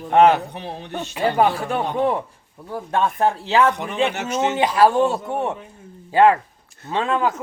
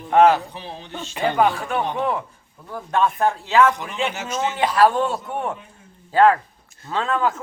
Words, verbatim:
eba xudo ku bu dastar ya buldek nuni havo ku ya mana